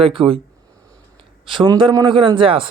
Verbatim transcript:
কই সুন্দর মনে করেন যে আছে